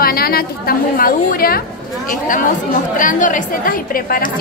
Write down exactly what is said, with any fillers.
Banana que está muy madura, estamos mostrando recetas y preparaciones.